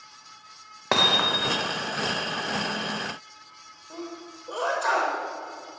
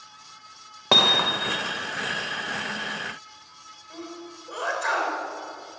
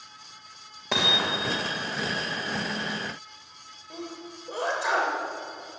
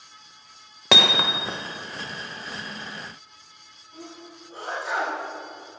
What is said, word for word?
(no speech)